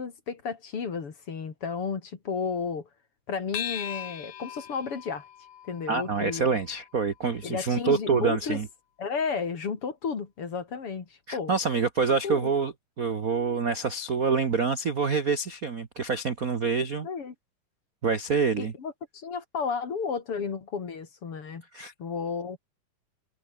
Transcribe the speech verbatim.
expectativas, assim. Então, tipo, pra mim é como se fosse uma obra de arte, Ah, entendeu? não, Que excelente. Foi, con- ele juntou atinge tudo, assim. outros. É, juntou tudo, exatamente. Pô, Nossa, amiga, pois eu acho que eu vou, eu vou nessa sua lembrança e vou rever esse filme, porque faz tempo que eu não vejo. é. Vai ser E ele. você tinha falado um outro ali no começo, né? Vou